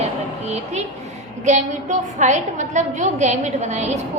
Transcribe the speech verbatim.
रखिए, ठीक। गैमिटोफाइट मतलब जो गैमिट बनाए, इसको